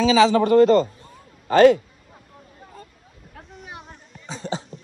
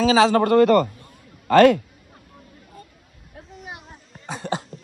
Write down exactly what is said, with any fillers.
नाच्नु पर्छ उयो त है